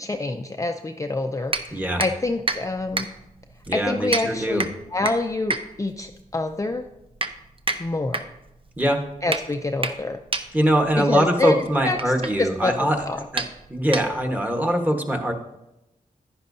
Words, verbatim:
change as we get older. Yeah. I think um, I Yeah, think they we sure actually do. value each other more Yeah. as we get older You know, and a lot because of folks there's might not surface argue, I level I talk. yeah, I know, a lot of folks might ar